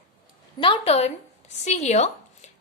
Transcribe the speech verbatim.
Now turn, see here,